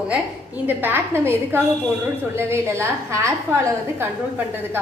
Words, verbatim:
இந்த பேக் நம்ம எதுக்காக போடுறோம்னு சொல்லவே இல்லைல்ல, ஹேர் ஃபாலை வந்து கண்ட்ரோல் பண்றதுக்காக